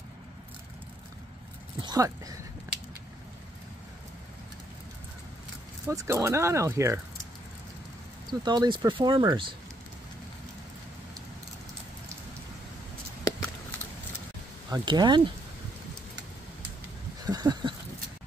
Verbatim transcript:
What? What's going on out here? What's with all these performers? Again?